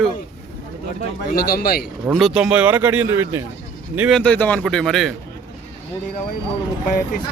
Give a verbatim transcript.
రెండు తొంభై వరకు అడిగిండ్రు వీటిని. నీవెంత ఇద్దాం అనుకుంటే మరి?